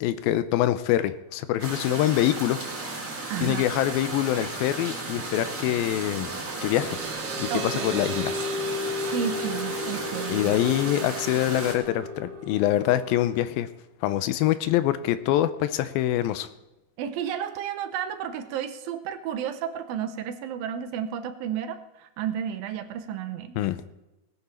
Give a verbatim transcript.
hay que tomar un ferry. O sea, por ejemplo, si uno va en vehículo, tiene que dejar el vehículo en el ferry y esperar que, que viaje y que pase por la isla. Sí, sí, Y de ahí acceder a la carretera austral. Y la verdad es que es un viaje famosísimo en Chile porque todo es paisaje hermoso. es que ya lo estoy anotando porque estoy súper curiosa por conocer ese lugar, aunque sea en fotos primero, antes de ir allá personalmente. Mm.